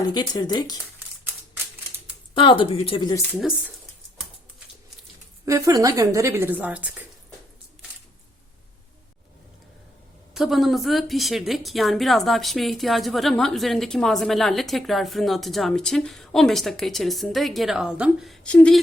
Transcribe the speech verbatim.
getirdik. Daha da büyütebilirsiniz. Ve fırına gönderebiliriz artık. Tabanımızı pişirdik. Yani biraz daha pişmeye ihtiyacı var ama üzerindeki malzemelerle tekrar fırına atacağım için on beş dakika içerisinde geri aldım. Şimdi ilk